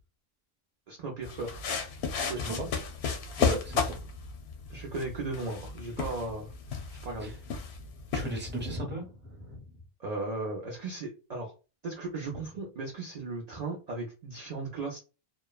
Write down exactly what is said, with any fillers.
Snap Piercer. Je ne sais pas. Ouais, c'est ça. Je connais que de nom alors. J'ai pas, pas regardé. Tu connais le synopsis un peu? Euh, est-ce que c'est. Alors, peut-être que je, je confonds, mais est-ce que c'est le train avec différentes classes